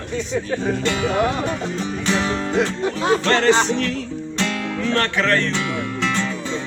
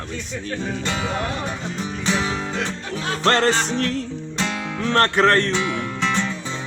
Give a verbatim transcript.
вересні на краю